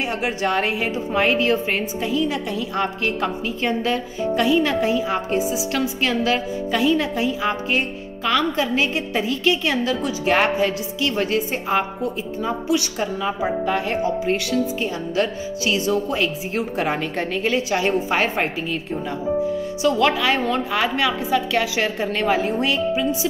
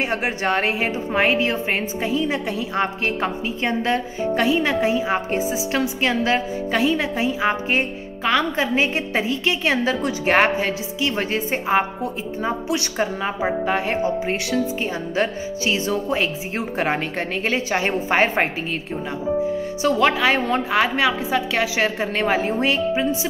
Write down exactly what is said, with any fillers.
अगर जा रहे हैं तो माय डियर फ्रेंड्स, कहीं ना कहीं आपके कंपनी के अंदर, कहीं ना कहीं आपके सिस्टम्स के अंदर, कहीं ना कहीं आपके काम करने के तरीके के अंदर कुछ गैप है, जिसकी वजह से आपको इतना पुश करना पड़ता है ऑपरेशंस के अंदर चीजों को एग्जीक्यूट कराने करने के लिए, चाहे वो फायर फाइटिंग ही क्यों ना हो। सो व्हाट आई वांट, आज मैं आपके साथ क्या शेयर करने वाली हूँ, एक प्रिंसिपल